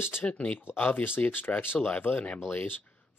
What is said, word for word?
This technique will obviously extract saliva and amylase